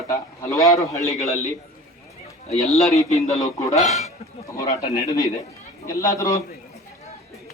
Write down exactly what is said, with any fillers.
ಹಲವಾರು ಹಳ್ಳಿಗಳಲ್ಲಿ ಎಲ್ಲ ರೀತಿಯಿಂದಲೂ ಕೂಡ ಹೋರಾಟ ನಡೆದಿದೆ. ಎಲ್ಲಾದರೂ